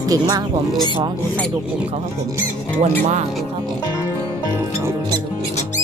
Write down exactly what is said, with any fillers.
เก่งมากครับผมดูท้องดูไส้ดูพุงเขาครับผมอ้วนมากดูครับผมดูเขาดูไส้ดูพุงเขา